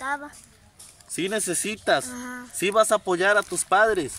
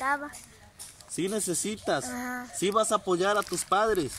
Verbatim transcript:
necesitaba. Sí necesitas. Ajá. Sí vas a apoyar a tus padres.